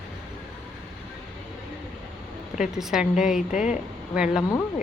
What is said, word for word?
ప్రతి సండే అయితే వెళ్ళము.